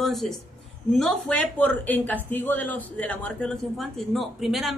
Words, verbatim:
Entonces, no fue por en castigo de, los, de la muerte de los infantes, no, primeramente